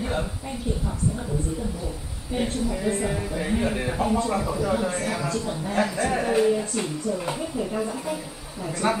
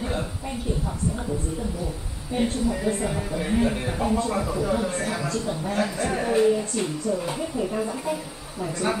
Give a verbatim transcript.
Các em tiểu học sẽ học ở dưới tầng một, các em trung học cơ sở học tầng hai, và các em trung học phổ thông sẽ học trên tầng ba. Chúng tôi chỉ chờ hết thời gian giãn cách và chúng